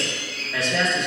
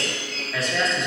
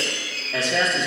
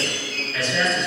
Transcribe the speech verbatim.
As fast as